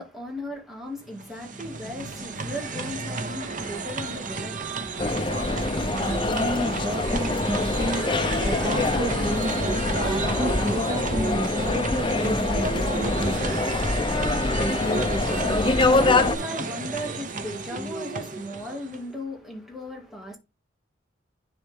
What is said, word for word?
on her arms exactly where severe burns had been created on the woman. You know that. Sometimes I wonder if deja vu is a small window into our past.